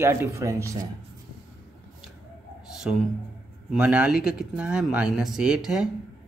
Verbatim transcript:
क्या डिफरेंस है। सो मनाली का कितना है, माइनस एट है